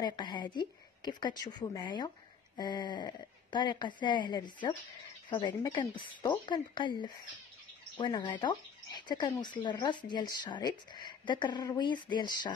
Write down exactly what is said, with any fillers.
الطريقه هذه كيف كتشوفوا معايا. آه طريقه سهله بزاف. فبعد ما كنبسطو كنبقى نلف وانا غادا حتى كنوصل للراس ديال الشريط، داك الرويس ديال الشريط.